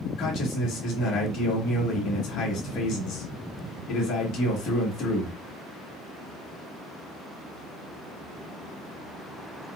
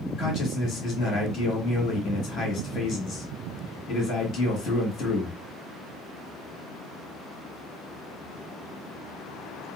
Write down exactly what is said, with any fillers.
Consciousness is not ideal merely in its highest phases. It is ideal through and through.